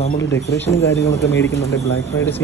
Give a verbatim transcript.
നമ്മൾ ഡെക്കറേഷനും കാര്യങ്ങളൊക്കെ മേടിക്കുന്നുണ്ട്. Black Friday